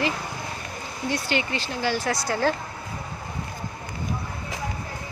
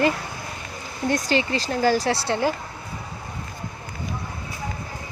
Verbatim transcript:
ఇది Srikrishna girls hostel.